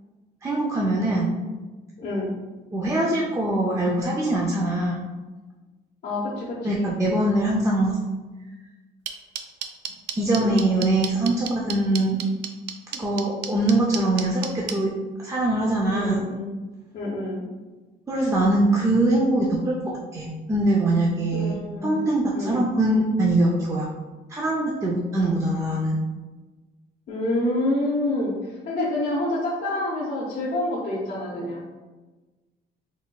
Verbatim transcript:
행복하면은 응. 뭐 헤어질 거 알고 사귀진 않잖아. 아, 그치, 그치. 그러니까 매번을 항상 이전에 연애에서 상처받은 거 없는 것처럼 그냥 새롭게 또 사랑을 하잖아. 응, 응, 응. 그래서 나는 그 행복이 더 클 것 같아. 근데 만약에 응. 평생 딱 응. 사랑꾼, 아니 이거 이거야. 사랑받지 못하는 거잖아, 나는. 음. 근데 그냥 혼자 짝사랑하면서 즐거운 것도 있잖아, 그냥.